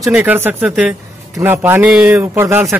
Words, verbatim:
कुछ नहीं कर सकते थे कि ना पानी ऊपर डाल सकते